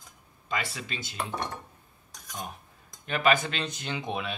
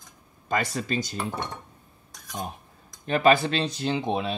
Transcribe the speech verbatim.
白氏冰淇淋果哦，因为白氏冰淇淋果呢，